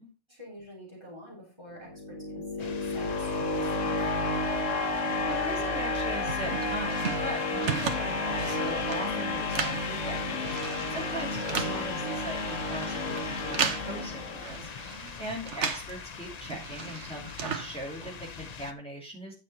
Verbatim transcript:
Treatment usually need to go on before experts can say sex. Well, there isn't actually a set time, but monitoring also often goes on for decades, sometimes as long as the cycle possibly includes personal risk. And experts keep checking until tests show that the contamination is